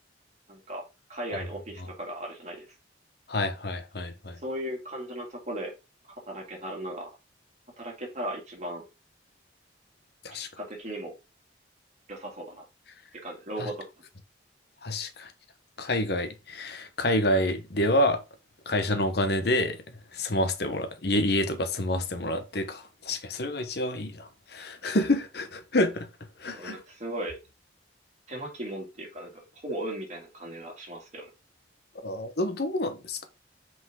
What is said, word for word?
なんか海外のオフィスとかがあるじゃないですか。はいはいはいはい。そういう感じのところで働けたのが、働けたら一番確か的にも良さそうだなって感じ。老後とか。確かにな。海外、海外では会社のお金で住まわせてもらう。家、家とか住まわせてもらってか。確かにそれが一番いいな。すごい手巻きもんっていうか、なんかほぼ運みたいな感じがしますけど。ああ、でもどうなんですか？